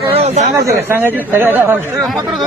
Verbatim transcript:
सांगायचे सांगायचे सगळ्या